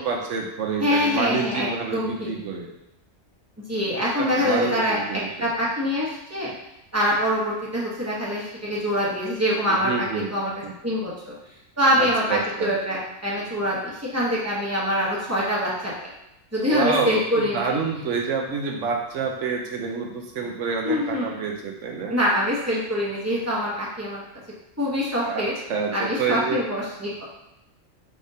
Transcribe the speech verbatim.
পাচ্ছে পরে হ্যাঁ, হ্যাঁ, বাণিজ্যিকভাবে একদম ঠিক। বিক্রি করে। জি, এখন বাহ! দেখা যায় যে দারুণ তারা কিন্তু একটা বিষয়টা। পাখি নিয়ে আসছে, তারা পরবর্তীতে হচ্ছে দেখা যায় সেটাকে জোড়া দিয়েছে। যেরকম আমার হুম, পাখি হুম, তো আমার হুম। কাছে তিন বছর। তো আমি আমার আচ্ছা, আচ্ছা। পাখিকেও একটা টাইমে জোড়া দিই। সেখান থেকে আমি আমার আরো ছয় টা বাচ্চা পাই। যদিও আমি ওয়াও! সেল তো করিনি। দারুণ তো। এই যে আপনি যে বাচ্চা পেয়েছেন এগুলো তো সেল করে অনেক হুম, হুম। টাকা পেয়েছেন, তাই না? না আমি সেল করিনি। যেহেতু আমার পাখি আমার কাছে খুবই শখের। আচ্ছা, আচ্ছা। আমি তো এই যে শখের বশে ক